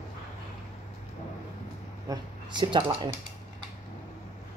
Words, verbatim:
Đây, siết chặt lại này.